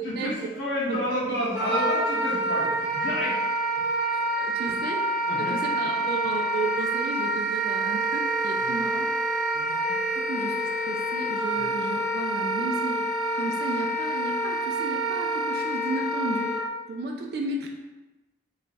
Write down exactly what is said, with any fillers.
Tu sais, tu sais par rapport euh, aux, aux séries, je vais te dire euh, un truc qui est très marrant. Parfois, quand je suis stressée, je, je regarde la même série. Comme ça, il n'y a pas, il y a pas, tu sais, il n'y a pas quelque chose d'inattendu. Pour moi, tout est maîtrisé.